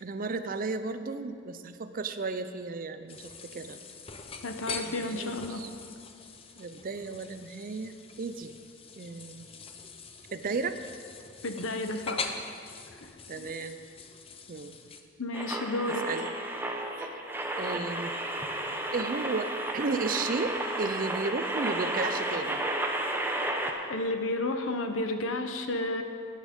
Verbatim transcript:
أنا مرّت عليّا برضه، بس هافكّر شوية فيها يعني مش هافتكرها. هتعرفيها إن شاء الله. لا بداية ولا نهاية، إيه دي؟ آآ الدايرة؟ في الدايرة صح. تمام. إمم. ماشي دورِك. اسألي. آمم إيه هو الشيء اللي بيروح وما بيرجعش تاني؟ اللي بيروح وما بيرجعش